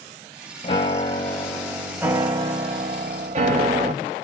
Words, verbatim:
(no speech)